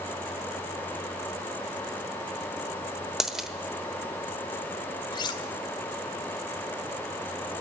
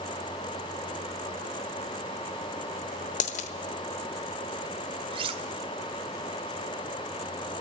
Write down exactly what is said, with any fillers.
(no speech)